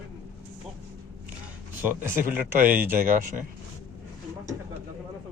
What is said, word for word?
So AC ফিল্টারটা এই জায়গায় আসে।